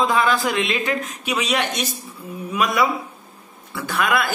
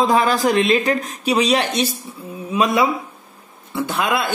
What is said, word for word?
धारा से रिलेटेड कि भैया इस मतलब धारा